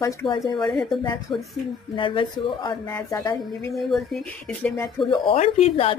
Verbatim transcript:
first बार जाने वाले हैं तो मैं थोड़ी सी नर्वस हूँ और मैं ज़्यादा हिंदी भी नहीं बोलती, इसलिए मैं थोड़ी और भी ज़्यादा